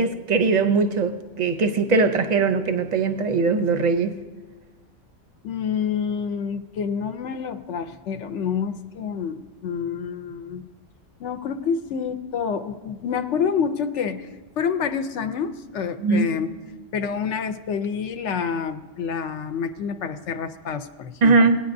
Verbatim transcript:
has querido mucho, que, que sí te lo trajeron o que no te hayan traído los reyes. Mm, que no me lo trajeron, no, es que... mm, no, creo que sí, todo. Me acuerdo mucho que fueron varios años, eh, eh, pero una vez pedí la, la máquina para hacer raspados, por ejemplo. Ajá.